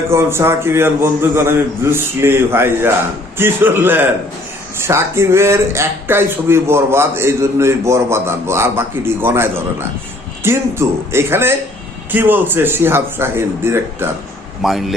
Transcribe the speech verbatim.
সাকিবিয়ান বন্ধুগণ, আমি ব্রুসলি ভাইজান। কি শুনলেন? সাকিবের একটাই ছবি বরবাদ, এই জন্যই বরবাদ আনবো, আর বাকিটি গনায় ধরে না। কিন্তু এখানে কি বলছে শিহাব শাহীন ডিরেক্টর মাইন্ড